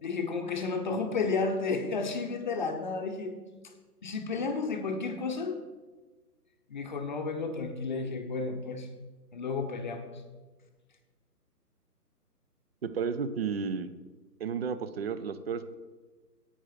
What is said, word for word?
Dije, como que se me antojó pelearte, así bien de la nada. Dije, ¿y si peleamos de cualquier cosa? Me dijo, no, vengo tranquila. Y dije, bueno, pues, luego peleamos. ¿Te parece si en un tema posterior las peores